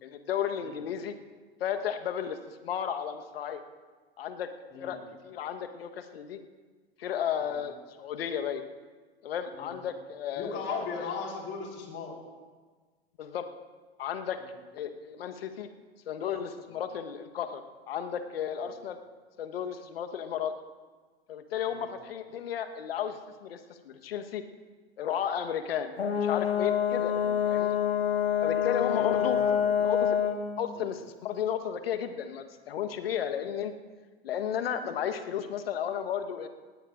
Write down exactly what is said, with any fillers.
ان الدوري الانجليزي فاتح باب الاستثمار على مصراعيه. عندك فرق كتير، عندك نيوكاسل دي فرقه سعوديه باين، تمام. عندك نيوكا بينعاش دول الاستثمار بالضبط. عندك مان سيتي صندوق الاستثمارات القطري، عندك الارسنال صندوق الاستثمارات الاماراتي. فبالتالي هم فاتحين الدنيا، اللي عاوز يستثمر يستثمر. تشيلسي رعاة امريكان، مش عارف مين كده. فبالتالي هم برضه نقطه الاستثمار دي نقطه ذكيه جدا ما تستهونش بيها، لان لان انا ما معيش فلوس مثلا او انا موارد